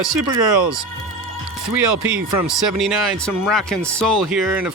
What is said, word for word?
Supergirls, three L P from seventy-nine, some rock and soul here, and of